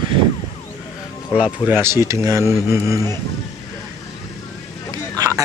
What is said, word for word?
kolaborasi dengan